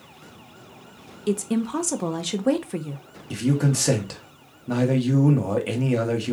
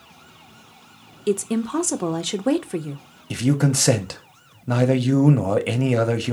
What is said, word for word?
It's impossible I should wait for you. If you consent, neither you nor any other human